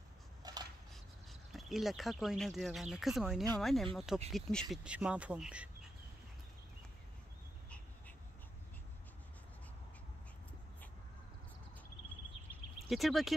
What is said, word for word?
İlla kalk oyna diyor bende. Kızım oynayamam annem, o top gitmiş bitmiş mahvolmuş. Getir bakayım.